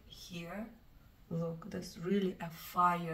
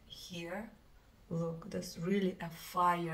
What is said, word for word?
here. Look, that's really a fire